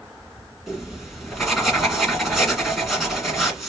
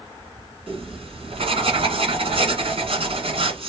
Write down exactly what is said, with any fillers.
(no speech)